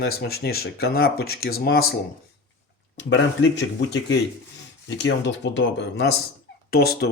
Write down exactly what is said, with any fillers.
Найсмачніше канапочки з маслом. Беремо хлібчик будь-який, який вам до вподоби. У нас тостовий.